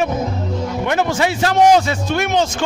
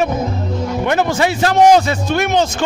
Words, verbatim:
Bueno, pues ahí estamos, estuvimos con